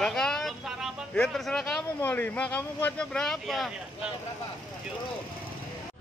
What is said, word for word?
Kan? Ya terserah kamu mau lima, kamu buatnya berapa? Iya, iya. Berapa? sepuluh.